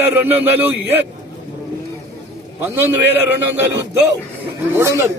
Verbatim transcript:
రెండు వందలు పంతొమ్మిది వేల రెండు వందలు మూడు వందలు